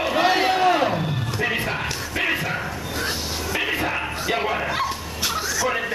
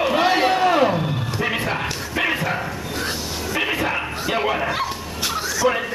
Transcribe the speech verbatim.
Bebisa, bebisa, bebisa, ya wana.